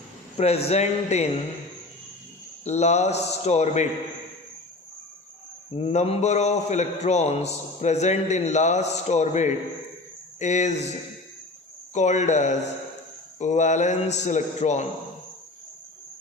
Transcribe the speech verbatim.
present in last orbit. Number of electrons present in last orbit is called as valence electron.